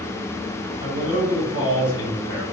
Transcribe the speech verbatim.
I'm a little bit paused in the